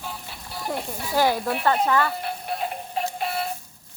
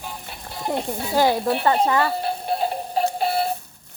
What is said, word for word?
Hey, don't touch, ha?